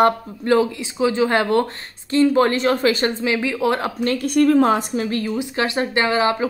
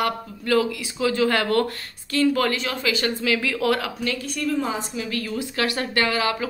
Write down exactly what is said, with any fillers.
आप लोग इसको जो है वो स्किन पॉलिश और फेशियल्स में भी और अपने किसी भी मास्क में भी यूज़ कर सकते हैं। अगर आप लोग